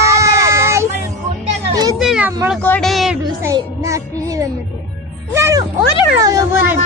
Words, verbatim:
ഇത് നമ്മൾ കൂടെ നാട്ടിൽ വന്നിട്ട് ഒരു